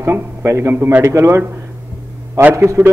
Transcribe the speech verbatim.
Welcome to medical world. आज के studio